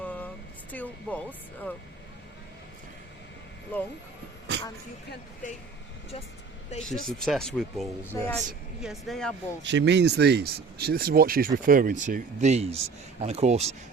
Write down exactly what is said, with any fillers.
uh, steel balls, uh, long, and you can they just they she's just, obsessed with balls. Yes, are, yes, they are balls. She means these. She, this is what she's referring to. These, and of course,